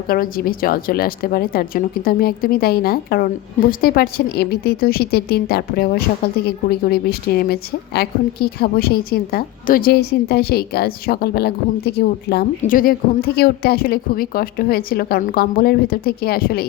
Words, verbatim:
কারো জিভে জল চলে আসতে পারে, তার জন্য কিন্তু আমি একদমই দায়ী না। কারণ বুঝতেই পারছেন এমনিতেই তো শীতের দিন, তারপরে আবার সকাল থেকে গুঁড়ি গুঁড়ি বৃষ্টি নেমেছে, এখন কি খাবো সেই চিন্তা। তো যেই চিন্তা সেই কাজ, সকালবেলা ঘুম থেকে উঠলাম, যদিও ঘুম থেকে উঠতে আসলে খুবই কষ্ট হয়েছিল, কারণ কম্বলের ভেতর থেকে আসলে